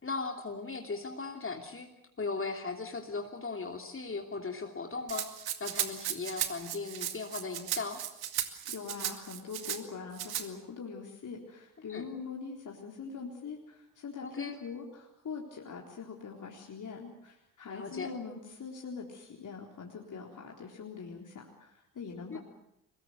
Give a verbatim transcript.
那恐龙灭绝相关展区会有为孩子设计的互动游戏或者是活动吗？让他们体验环境变化的影响？有啊，很多博物馆啊都会有互动游戏，比如嗯模拟小行星撞击、生态拼，OK，图，或者啊气候变化实验，孩子呢了解。能亲身的体验环境变化对生物的影响，那也能把